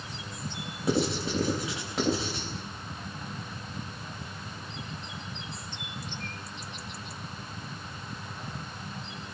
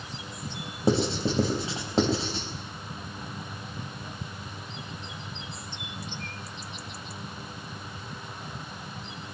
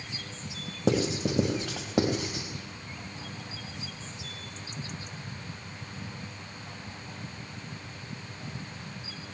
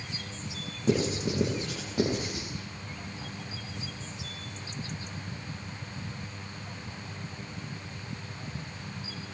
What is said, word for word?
(no speech)